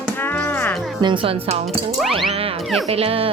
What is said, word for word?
ค่ะหนึ่งส่วนสองถ้วยอ่าเทไปเลย